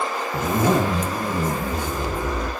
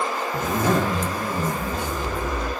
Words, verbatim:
(no speech)